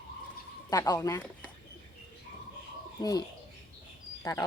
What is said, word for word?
ตัดออกนะนี่ตัดออก